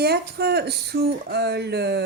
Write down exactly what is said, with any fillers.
Être sous euh, le